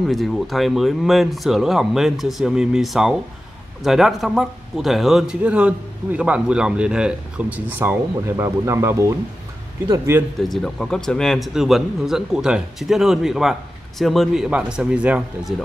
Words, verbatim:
về dịch vụ thay mới main, sửa lỗi hỏng main trên Xiaomi Mi sáu. Giải đáp thắc mắc cụ thể hơn, chi tiết hơn, quý vị các bạn vui lòng liên hệ không chín sáu một hai ba bốn năm ba bốn. Kỹ thuật viên để di động cao cấp chấm vn sẽ tư vấn hướng dẫn cụ thể chi tiết hơn quý vị các bạn. Xin cảm ơn quý vị các bạn đã xem video để di động